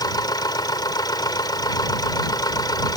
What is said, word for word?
(no speech)